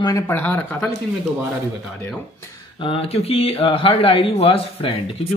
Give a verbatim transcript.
मैंने पढ़ा रखा था लेकिन मैं दोबारा भी बता दे रहा हूँ, क्योंकि हर डायरी वाज फ्रेंड, क्योंकि